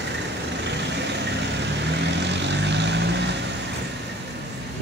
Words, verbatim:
(no speech)